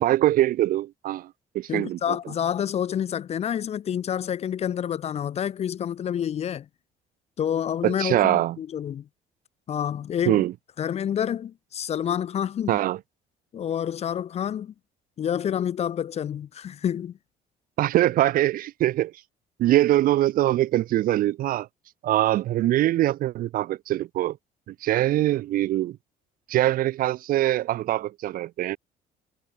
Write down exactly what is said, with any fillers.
भाई को हिंट दो। हाँ, कुछ हिंट देखो जा, देता हूँ। ज्यादा सोच नहीं सकते ना इसमें, तीन चार सेकंड के अंदर बताना होता है, क्विज का मतलब यही है। तो अब मैं अच्छा। ऑप्शन चलूँ। हाँ, एक हम्म। धर्मेंद्र, सलमान खान हाँ। और शाहरुख खान, या फिर अमिताभ बच्चन। अरे भाई, ये दोनों में तो हमें कंफ्यूजन ही था। आ, धर्मेंद्र या फिर अमिताभ बच्चन को। जय वीरू। जय मेरे ख्याल से अमिताभ बच्चन रहते हैं।